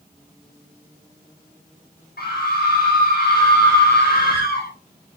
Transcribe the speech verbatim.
(no speech)